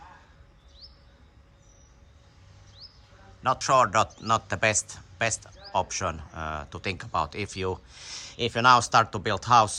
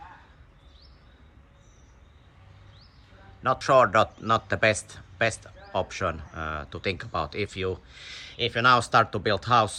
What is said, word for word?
Not sure, not not the best best option uh, to think about if you if you now start to build house